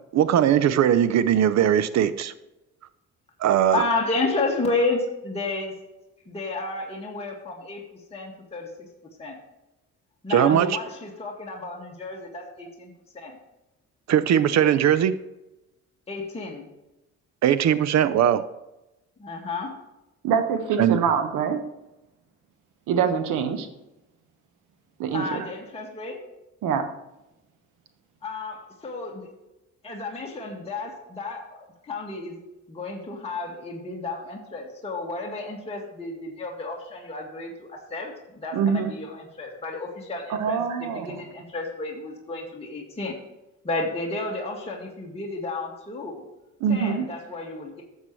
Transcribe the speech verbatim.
what kind of interest rate are you getting in your various states? Uh, uh, the interest rates, they, they are anywhere from eight percent to thirty-six percent. Now, so how much? What she's talking about New Jersey, that's eighteen percent. fifteen percent in Jersey? eighteen. eighteen percent? Wow. Uh-huh. That's a fixed and, amount, right? It doesn't change. The interest, uh, the interest rate? Yeah. Uh, so, as I mentioned, that's, that county is going to have a build-up interest. So, whatever interest the, the day of the auction you are going to accept, that's mm-hmm. going to be your interest. But the official interest, oh. the beginning interest rate was going to be eighteen. But the day of the auction, if you build it down to ten, mm-hmm. that's where you will get.